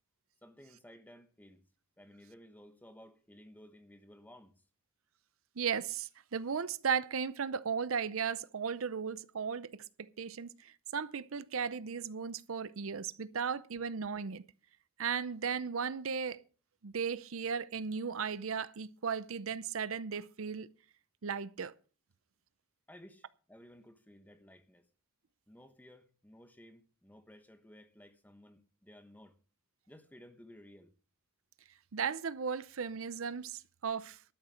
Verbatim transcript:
Something inside them heals. Feminism is also about healing those invisible wounds. Yes, the wounds that came from the old ideas, old rules, old expectations. Some people carry these wounds for years without even knowing it. And then one day they hear a new idea, equality, then sudden they feel lighter. I wish everyone could feel that lightness. No fear, no shame, no pressure to act like someone they are not. Just freedom to be real. That's the world feminisms of